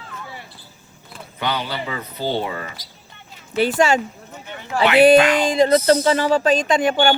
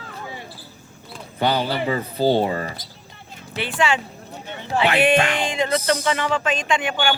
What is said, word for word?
Foul number four. Jason, agi lutom ka nung papaitan niya pura